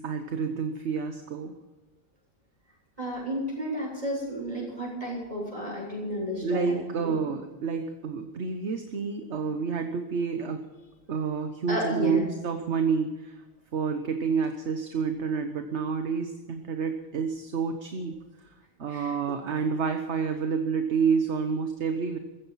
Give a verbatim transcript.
Algorithm fiasco. Uh, internet access, like what type of? Uh, I didn't understand. Like uh, like uh, previously uh, we had to pay a, a huge Uh, amount yes. of money for getting access to internet, but nowadays internet is so cheap, uh, and wi-fi availability is almost everywhere.